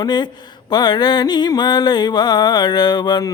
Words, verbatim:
Palani Malai வாழவன்